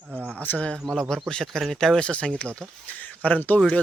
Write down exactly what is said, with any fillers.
असं मला भरपूर शेतकऱ्यांनी त्यावेळेसच सांगितलं होतं. कारण तो व्हिडिओ